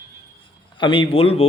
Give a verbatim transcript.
আমি বলবো